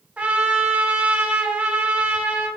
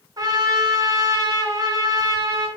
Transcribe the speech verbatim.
(no speech)